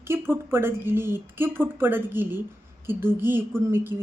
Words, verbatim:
इतकी फूट पडत गेली इतकी फूट पडत गेली की दोघी एकूणमेकी